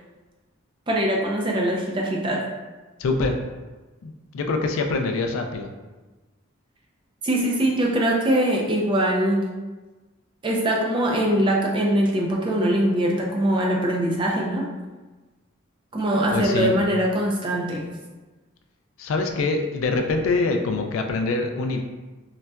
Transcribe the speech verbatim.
para ir a conocer a las jirafitas. Súper. Yo creo que sí aprenderías rápido. Sí, sí, sí, yo creo que igual está como en la, ca- en el tiempo que uno le invierta como al aprendizaje, ¿no? Como Pues hacerlo de sí. manera constante. ¿Sabes qué? De repente como que aprender un